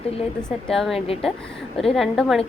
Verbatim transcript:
ഇത് സെറ്റാകാൻ വേണ്ടിയിട്ട് ഒരു രണ്ട് മണിക്കൂർ